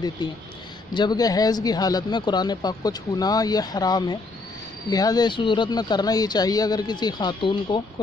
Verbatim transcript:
देती हैं, जबकि हैज़ की हालत में कुरान पाक को छूना ये हराम है। लिहाजा इस सूरत में करना ये चाहिए, अगर किसी खातून को